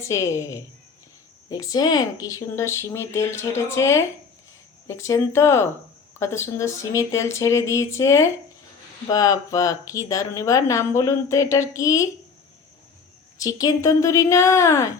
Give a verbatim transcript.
দেখছেন কি সুন্দর শিমে তেল ছেড়েছে, দেখছেন তো কত সুন্দর শিমে তেল ছেড়ে দিয়েছে। বাবা কি দারুণ। এবার নাম বলুন তো, এটার কি? চিকেন তন্দুরি নয়,